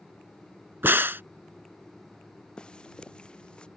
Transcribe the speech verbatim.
(no speech)